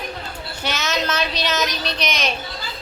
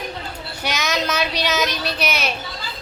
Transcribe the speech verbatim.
হ্যাঁ মারবি না রিমিকে।